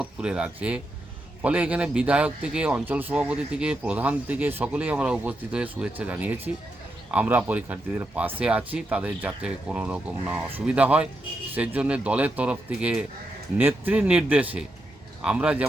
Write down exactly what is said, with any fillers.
পুরের আছে, ফলে এখানে বিধায়ক থেকে অঞ্চল সভাপতি থেকে প্রধান থেকে সকলেই আমরা উপস্থিত হয়ে শুভেচ্ছা জানিয়েছি। আমরা পরীক্ষার্থীদের পাশে আছি, তাদের যাতে কোনো রকম না অসুবিধা হয় সেই জন্য দলের তরফ থেকে নেত্রীর নির্দেশে আমরা